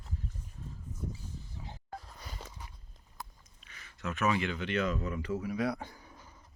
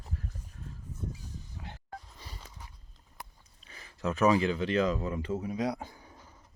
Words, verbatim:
So I'll try and get a video of what I'm talking about.